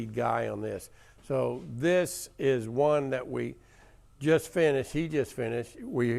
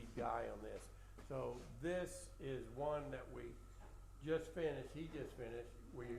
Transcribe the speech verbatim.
guy on this. So this is one that we just finished. He just finished. We